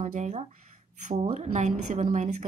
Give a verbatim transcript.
हो जाएगा four, nine में से वन माइनस